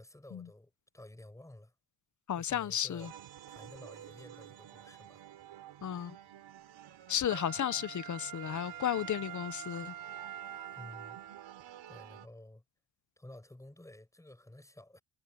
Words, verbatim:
斯的我嗯，都倒有点忘了，好就讲一个像是，谈一个老爷爷的一个故事吧。嗯，是好像是皮克斯的，还有怪物电力公司。嗯，对，然后头脑特工队这个可能小